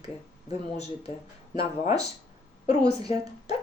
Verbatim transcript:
ви можете на ваш розгляд. Так?